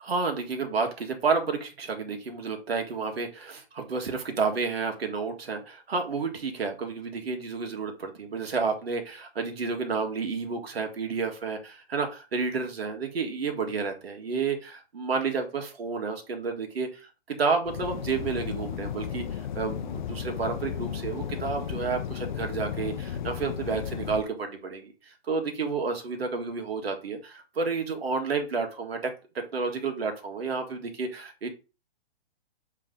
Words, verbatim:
हाँ, देखिए अगर बात की जाए पारंपरिक शिक्षा की देखिए मुझे लगता है कि वहाँ पे आपके पास सिर्फ़ किताबें हैं, आपके नोट्स हैं। हाँ, वो भी ठीक है, कभी-कभी देखिए इन चीज़ों की ज़रूरत पड़ती है। पर जैसे आपने अ, जिन चीज़ों के नाम लिए ई-बुक्स हैं, पीडीएफ हैं, है ना? रीडर्स हैं, देखिए ये बढ़िया रहते हैं। ये मान लीजिए आपके पास फ़ोन है, उसके अंदर देखिए किताब मतलब आप जेब में लेके घूम रहे हैं बल्कि अ, दूसरे पारंपरिक रूप से वो किताब जो है आपको शायद घर जाके या फिर अपने बैग से निकाल के पढ़नी पड़ेगी। तो देखिए वो असुविधा कभी-कभी हो जाती है। पर ये जो ऑनलाइन प्लेटफ़ॉर्म है, टेक टेक्नोलॉजिकल प्लेटफ़ॉर्म है, यहाँ पे देखिए एक